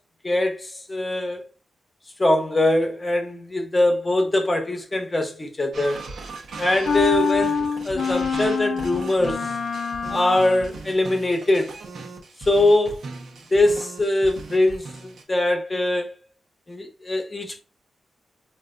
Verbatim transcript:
gets uh, stronger, and the both the parties can trust each other. And uh, when assumptions and rumors are eliminated, so this uh, brings that uh, e- uh, each